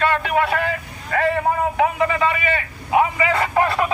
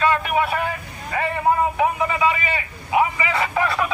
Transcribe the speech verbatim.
দিবসে এই মানববন্ধনে দাঁড়িয়ে আমরা স্পষ্ট